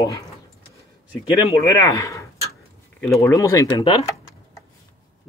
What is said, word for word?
Si quieren volver a que lo volvemos a intentar,